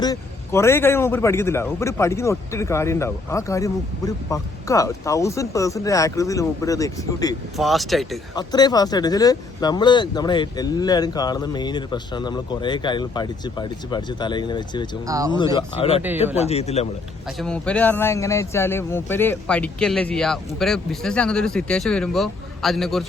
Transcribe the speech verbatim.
കുറെ കാര്യങ്ങൾ മൂപ്പര് പഠിക്കത്തില്ല. മൂപ്പര് പഠിക്കുന്ന ഒറ്റൊരു കാര്യം ഉണ്ടാവും. ആ കാര്യം ഒരു പക്ക തൗസൻഡ് പെർസെന്റ് ആക്യുറസിയിൽ മൂപ്പര് അത് എക്സിക്യൂട്ട് ചെയ്യും ഫാസ്റ്റ് ആയിട്ട്, അത്രയും ഫാസ്റ്റ് ആയിട്ട്. വെച്ചാല് നമ്മള് നമ്മുടെ എല്ലാവരും കാണുന്ന മെയിൻ ഒരു പ്രശ്നമാണ് നമ്മൾ കുറെ കാര്യങ്ങൾ പഠിച്ച് പഠിച്ച് പഠിച്ച് തല ഇങ്ങനെ വെച്ച് വെച്ച് ഒന്നും ചെയ്യത്തില്ല നമ്മള്. പക്ഷെ മൂപ്പര് പറഞ്ഞാൽ എങ്ങനെ വെച്ചാല് മൂപ്പര് പഠിക്കല്ലേ ചെയ്യാ. മൂപ്പര് ബിസിനസ് അങ്ങനത്തെ ഒരു സിറ്റുവേഷൻ വരുമ്പോ അതിനെ കുറിച്ച്